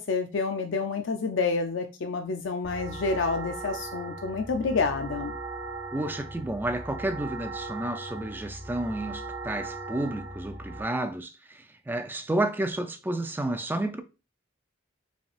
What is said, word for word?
Você viu, me deu muitas ideias aqui, uma visão mais geral desse assunto. Muito obrigada. Poxa, que bom. Olha, qualquer dúvida adicional sobre gestão em hospitais públicos ou privados, eh, estou aqui à sua disposição. É só me